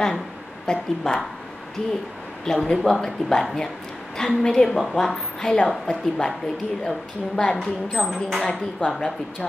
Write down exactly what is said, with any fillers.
การปฏิบัติที่เรานึกว่าปฏิบัติเนี่ยท่านไม่ได้บอกว่าให้เราปฏิบัติโดยที่เราทิ้งบ้านทิ้งช่องทิ้งหน้าที่ความรับผิดชอบ